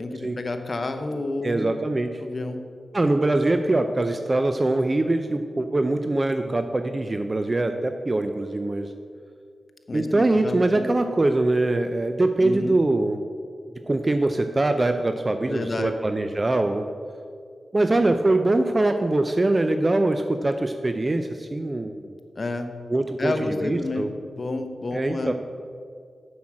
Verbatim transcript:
Tem que Sim. pegar carro ou Exatamente. avião. Ah, no Brasil é pior, porque as estradas são horríveis e o povo é muito mal educado pra dirigir. No Brasil é até pior, inclusive, mas Mas então é isso, mas é aquela coisa, né, eh, depende Uhum. do de com quem você tá, da época da sua vida, se você vai Verdade. planejar ou mas olha, foi bom falar com você, né, legal escutar a tua experiência, assim, um É. um outro É, eu ponto de gostei vista. também. Bom bom, É, então. é.